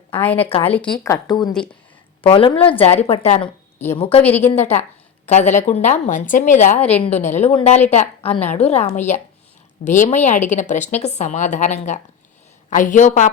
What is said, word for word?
ఆయన కాలికి కట్టు ఉంది. పొలంలో జారిపట్టాను, ఎముక విరిగిందట, కదలకుండా మంచం మీద రెండు నెలలు ఉండాలిట అన్నాడు రామయ్య భీమయ్య అడిగిన ప్రశ్నకు సమాధానంగా. అయ్యో పాప,